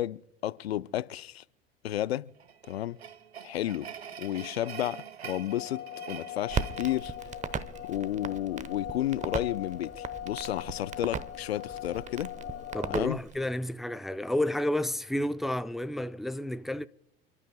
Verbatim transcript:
اطلب اكل غدا تمام حلو ويشبع وانبسط وما ادفعش كتير و... ويكون قريب من بيتي. بص انا حصرت لك شويه اختيارات كده. طب تمام. بالراحه كده، نمسك حاجه حاجه. اول حاجه بس في نقطه مهمه لازم نتكلم